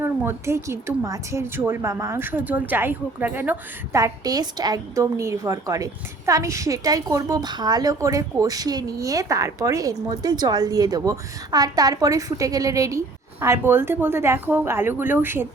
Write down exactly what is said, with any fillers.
ওর মধ্যেই কিন্তু মাছের ঝোল বা মাংস ঝোল যাই হোক না কেন তার টেস্ট একদম নির্ভর করে। তো আমি সেটাই করব, ভালো করে কষিয়ে নিয়ে তারপরে এর মধ্যে জল দিয়ে দেবো, আর তারপরে ফুটে গেলে রেডি। আর বলতে বলতে দেখো আলুগুলোও সেদ্ধ